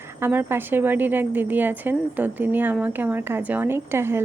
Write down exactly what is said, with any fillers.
আমার পাশের বাড়ির এক দিদি আছেন, তো তিনি আমাকে আমার কাজে অনেকটা হেল্প